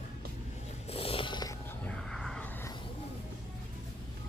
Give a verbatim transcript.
(no speech)